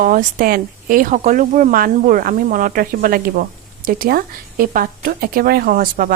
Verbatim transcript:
stand এই সকলোবোৰ মানবোৰ আমি মনত ৰাখিব লাগিব তেতিয়া এই পাঠটো একেবাৰে সহজ পাবা